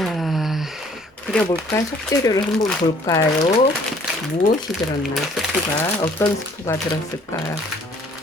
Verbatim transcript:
자, 그려볼까요? 속재료를 한번 볼까요? 무엇이 들었나? 스프가 어떤 스프가 들었을까요?